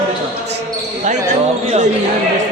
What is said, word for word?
Kahit anong